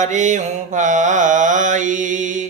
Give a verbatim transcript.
रे हूँ भाई।